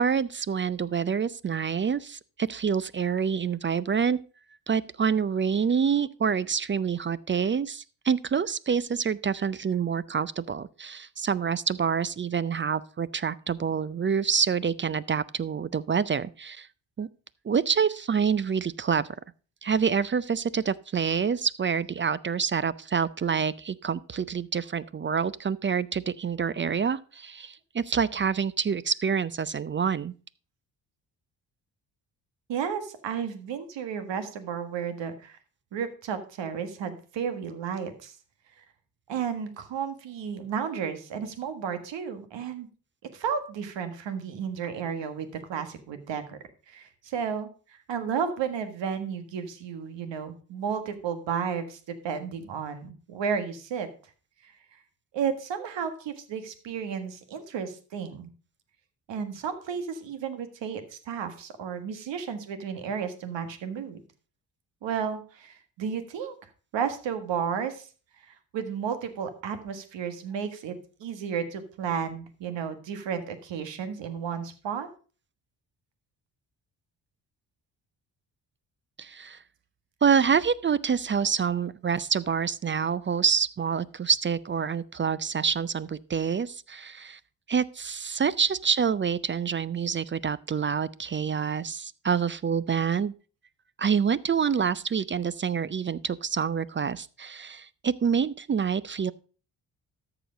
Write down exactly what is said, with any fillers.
Cards when the weather is nice. It feels airy and vibrant, but on rainy or extremely hot days, enclosed spaces are definitely more comfortable. Some resto bars even have retractable roofs so they can adapt to the weather, w- which I find really clever. Have you ever visited a place where the outdoor setup felt like a completely different world compared to the indoor area? It's like having two experiences in one. Yes, I've been to a restaurant where the rooftop terrace had fairy lights and comfy loungers and a small bar too. And it felt different from the indoor area with the classic wood decor. So I love when a venue gives you, you know, multiple vibes depending on where you sit. It somehow keeps the experience interesting. And some places even rotate staffs or musicians between areas to match the mood. Well, do you think resto bars with multiple atmospheres makes it easier to plan, you know, different occasions in one spot? Well, have you noticed how some resto bars now host small acoustic or unplugged sessions on weekdays? It's such a chill way to enjoy music without the loud chaos of a full band. I went to one last week and the singer even took song requests. It made the night feel